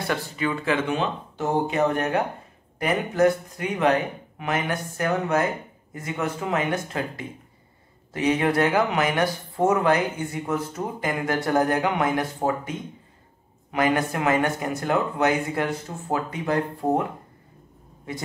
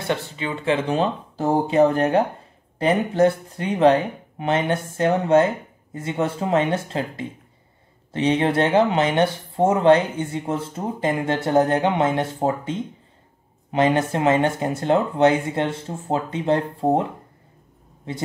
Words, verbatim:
Substitute कर दूंगा तो क्या हो जाएगा, ten plus three Y minus seven Y is equals to minus thirty. तो ये क्या हो जाएगा, minus four Y is equals to ten इधर चला जाएगा माइनस फोर्टी, माइनस से minus cancel out, Y is equals to forty by four